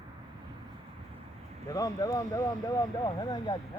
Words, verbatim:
Devam devam devam devam devam. Hemen geldik.